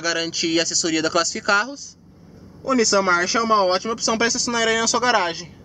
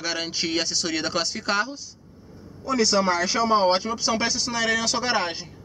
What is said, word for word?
Garantia e assessoria da Classificarros. O Nissan March é uma ótima opção para estacionar aí na sua garagem.